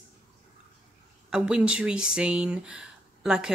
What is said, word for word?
a wintry scene, like